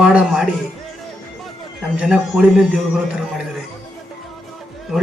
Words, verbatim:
ಮಾಡ ಮಾಡಿ ನಮ್ಮ ಜನ ಕೋಳಿ ಮೇಲೆ ದೇವ್ರು ಬರೋ ಥರ ಮಾಡಿದ್ದಾರೆ.